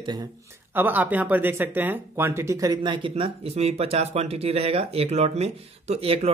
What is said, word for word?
हैं। अब आप यहाँ पर देख सकते हैं क्वांटिटी खरीदना है कितना, इसमें भी पचास क्वांटिटी रहेगा एक लॉट में, तो एक लॉट